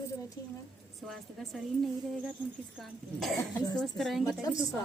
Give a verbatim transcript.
जो अच्छी है स्वास्थ्य का शरीर नहीं रहेगा तो हम किस काम के सोचते रहेंगे।